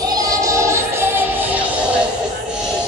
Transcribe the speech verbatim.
(no speech)